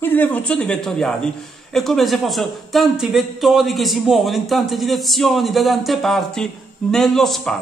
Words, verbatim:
Quindi le funzioni vettoriali è come se fossero tanti vettori che si muovono in tante direzioni, da tante parti, nello spazio.